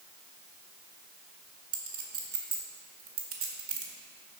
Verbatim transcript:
(no speech)